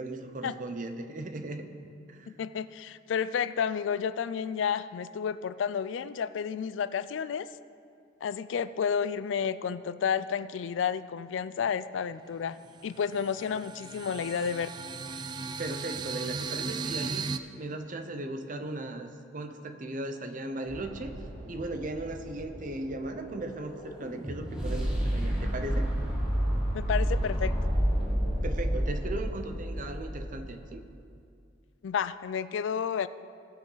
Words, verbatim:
permiso correspondiente. Perfecto, amigo. Yo también ya me estuve portando bien, ya pedí mis vacaciones, así que puedo irme con total tranquilidad y confianza a esta aventura. Y pues me emociona muchísimo la idea de verte. Perfecto, Leila. ¿Te parece si allí me das chance de buscar unas cuantas actividades allá en Bariloche? Y bueno, ya en una siguiente llamada conversamos acerca de qué es lo que podemos hacer. ¿Te parece? Me parece perfecto. Perfecto, te escribo en cuanto tenga algo interesante, ¿sí? Va, me quedo